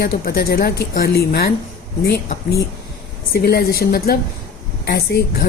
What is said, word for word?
तो पता चला कि अर्ली मैन ने अपनी सिविलाइजेशन मतलब ऐसे घर